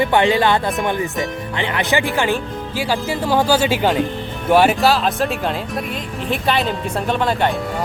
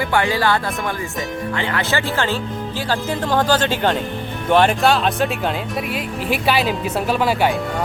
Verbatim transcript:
पाळलेला आहात असं मला दिसतंय. आणि अशा ठिकाणी ही एक अत्यंत महत्त्वाचं ठिकाण आहे द्वारका, असं ठिकाण आहे. तर हे हे काय नेमकी संकल्पना काय?